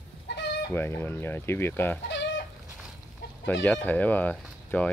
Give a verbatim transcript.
Về nhà mình chỉ việc lên giá thẻ và cho